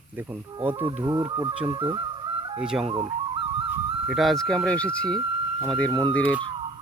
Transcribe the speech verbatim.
দেখুন কত দূর পর্যন্ত এই জঙ্গল। এটা আজকে আমরা এসেছি আমাদের মন্দিরের